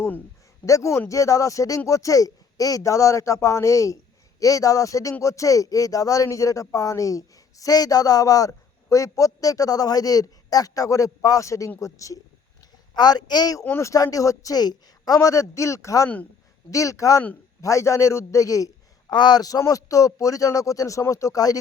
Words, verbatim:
দেখুন যে দাদা সেটিং করছে এই দাদার একটা পা নেই, এই দাদা সেটিং করছে এই দাদার নিজের একটা পা নেই, সেই দাদা আবার ওই প্রত্যেকটা দাদা ভাইদের একটা করে পা সেটিং করছে। আর এই অনুষ্ঠানটি হচ্ছে আমাদের দিল খান দিল খান ভাইজানের উদ্যোগে, আর সমস্ত পরিচালনা করছেন, সমস্ত কাহিনী